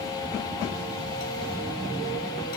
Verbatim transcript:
(no speech)